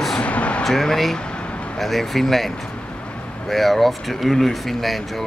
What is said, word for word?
Germany, and then Finland. We are off to Oulu, Finland, July.